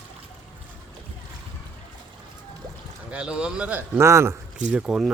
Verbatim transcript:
না না কি যে কর না